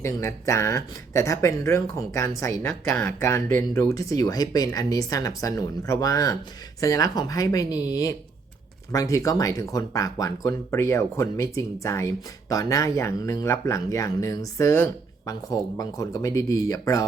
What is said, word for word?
หนึ่งนะจ๊ะแต่ถ้าเป็นเรื่องของการใส่หน้ากากการเรียนรู้ที่จะอยู่ให้เป็นอันนี้สนับสนุนเพราะว่าสัญลักษณ์ของไพ่ใบนี้บางทีก็หมายถึงคนปากหวานก้นเปรี้ยวคนไม่จริงใจต่อหน้าอย่างหนึ่งรับหลังอย่างหนึ่งซึ่งบางคนบางคนก็ไม่ได้ดีอย่าปลอ